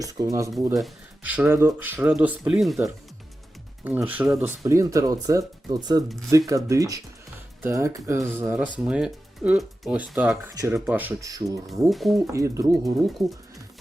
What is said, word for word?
У нас буде Shredo, Shredo Splinter. Shredo Splinter, оце, оце дика дич. Так, зараз ми ось так черепашечу руку і другу руку